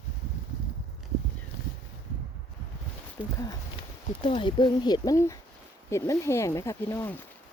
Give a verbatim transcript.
ดูค่ะติดต่อให้เบิ่งเห็ดมันเห็ดมันแห้งไหมคะพี่น้อง